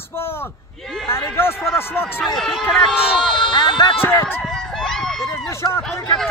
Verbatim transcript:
Ball. Yeah. And he goes for the slog sweep. He connects. And that's it. It is Nishant cricket.